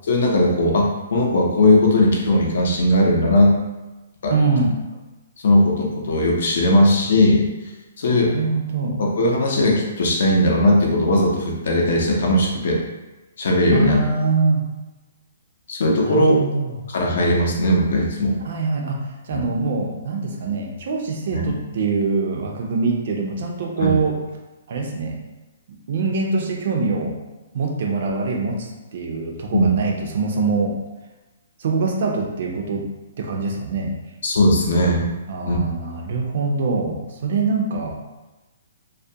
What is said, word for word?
そういう中でこう、あ、この子はこういうことに興味関心があるんだな、とか、うん、その子のことをよく知れますし、そういう、こういう話がきっとしたいんだろうなっていうことをわざと振ってあげたりして楽しく喋るようになる。そういうところから入りますね、僕はいつも。はいはい。あ、じゃあ、あの、もう、なんですかね、教師生徒っていう枠組みっていうよりも、ちゃんとこう、うん、あれですね、人間として興味を持ってもらう、あるいは持つっていうところがないと、そもそもそこがスタートっていうことって感じですかね。そうですね。ああ、うん、なるほど。それなんか